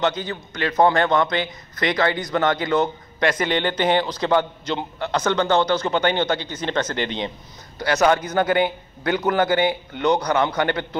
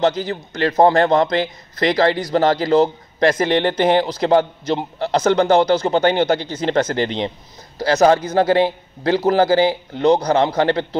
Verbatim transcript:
बाकी जो प्लेटफॉर्म है वहाँ पे फेक आईडीज़ बना के लोग पैसे ले लेते हैं, उसके बाद जो असल बंदा होता है उसको पता ही नहीं होता कि किसी ने पैसे दे दिए हैं। तो ऐसा हरगिज़ ना करें, बिल्कुल ना करें। लोग हराम खाने पे